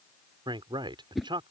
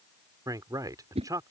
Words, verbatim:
Frank Wright, a chalk